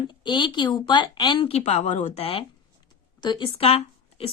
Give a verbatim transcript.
ए के ऊपर एन की पावर होता है, तो इसका